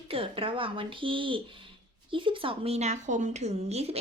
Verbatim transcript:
เกิดระหว่างวันที่ยี่สิบสองมีนาคมถึงยี่สิบเอ็ด